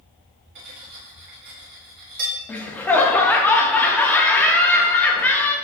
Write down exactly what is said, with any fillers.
(no speech)